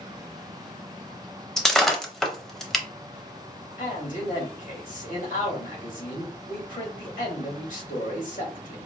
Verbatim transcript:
And in any case, in our magazine, we print the end of each story separately.